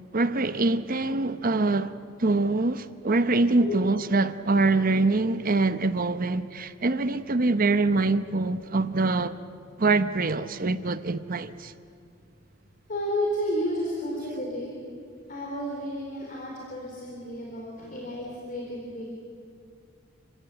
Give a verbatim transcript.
We're creating uh, tools. We're creating tools that are learning and evolving, and we need to be very mindful of the guardrails we put in place.